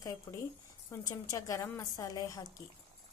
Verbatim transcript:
ಕಾಯಿ ಪುಡಿ, ಒಂದು ಚಮಚ ಗರಂ ಮಸಾಲೆ ಹಾಕಿ